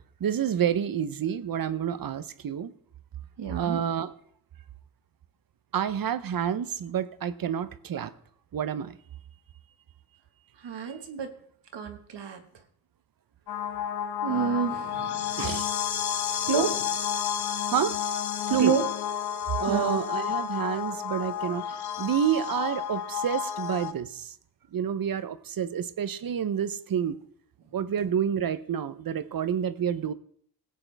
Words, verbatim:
This is very easy. What I'm going to ask you. Yeah. Uh, I have hands, but I cannot clap. What am I? Hands but can't clap. Uh, Clue? Huh? Clue. Clue? Uh, I have hands, but I cannot. We are obsessed by this. You know, we are obsessed, especially in this thing, what we are doing right now, the recording that we are doing.